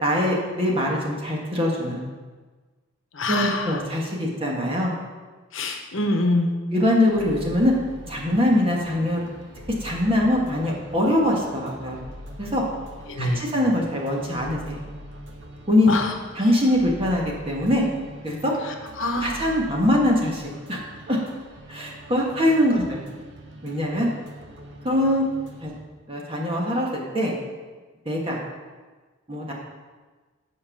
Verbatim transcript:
나의 내 말을 좀 잘 들어주는 그런 아. 그 자식이 있잖아요. 음음. 일반적으로 요즘에는 장남이나 장녀 특히 장남은 많이 어려워하시더라고요. 그래서 같이 예. 사는 걸 잘 원치 않으세요. 본인이 아. 당신이 불편하기 때문에 그래서 아. 가장 만만한 자식 과 사귀는 거죠. 왜냐하면 그런 자 어 자녀와 살았을 때 내가 뭐 나